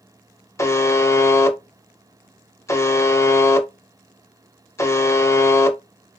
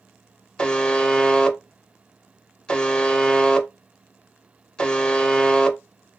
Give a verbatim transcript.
(no speech)